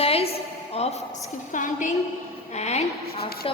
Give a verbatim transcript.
exercise of skip counting, and after